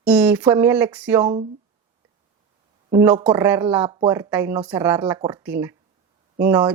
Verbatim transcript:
y fue mi elección no correr la puerta y no cerrar la cortina. No,